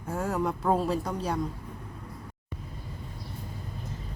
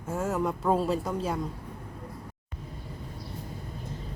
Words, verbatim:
เออมาปรุงเป็นต้มยำ